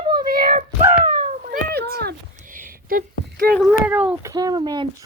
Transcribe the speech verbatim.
over here. Oh my Wait. God. The, the little cameraman